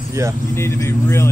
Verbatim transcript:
Yeah. You need to be really